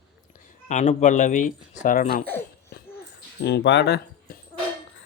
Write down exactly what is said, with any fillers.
அனுபல்லவி சரணம் பாட